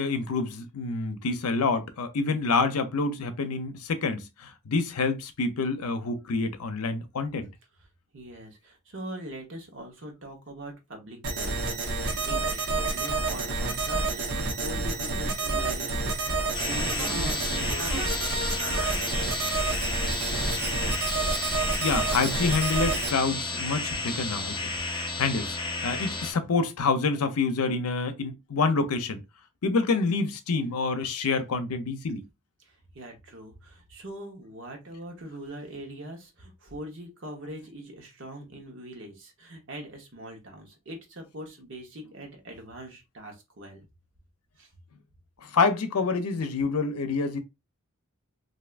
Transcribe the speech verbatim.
improves mm, this a lot. Uh, even large uploads happen in seconds. This helps people uh, who create online content. Yes, so let us also talk about public opinion. In Australia or Australia, older people wearing uniform are Yeah, five G handles crowds much better nowadays. Handles. Uh, it supports thousands of users in a, in one location. People can leave Steam or share content easily. Yeah, true. So, what about rural areas? four G coverage is strong in villages and small towns. It supports basic and advanced tasks well. five G coverage is rural areas